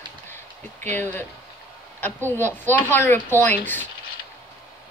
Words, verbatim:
Okay, I put one, four hundred points.